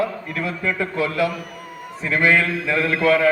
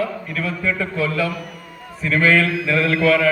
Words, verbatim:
ഇരുപത്തിയെട്ട് കൊല്ലം സിനിമയിൽ നിലനിൽക്കുവാനായി